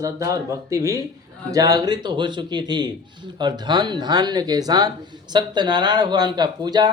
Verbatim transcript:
श्रद्धा और भक्ति भी जागृत हो चुकी थी और धन धान्य के साथ सत्यनारायण भगवान का पूजा